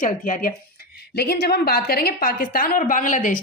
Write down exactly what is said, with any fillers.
चलती आ रही है। लेकिन जब हम बात करेंगे पाकिस्तान और बांग्लादेश